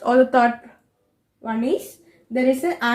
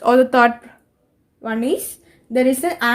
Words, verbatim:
or the third one is there is a